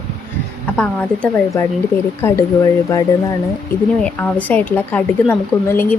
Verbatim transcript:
അപ്പോൾ ആദ്യത്തെ വഴിപാടിൻ്റെ പേര് കടുക് വഴിപാട് എന്നാണ്. ഇതിന് ആവശ്യമായിട്ടുള്ള കടുക് നമുക്കൊന്നുമില്ലെങ്കിൽ